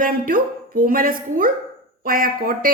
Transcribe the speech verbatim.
to Pumala School via Kottayam.